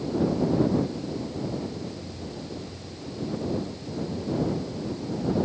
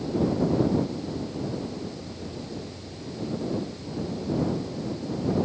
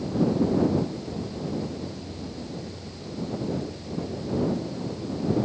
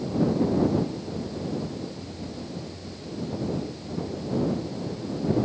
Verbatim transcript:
(no speech)